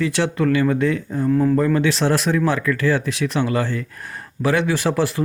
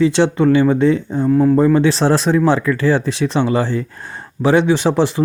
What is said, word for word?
च्या तुलनेमध्ये मुंबईमध्ये सरासरी मार्केट हे अतिशय चांगलं आहे. बऱ्याच दिवसापासून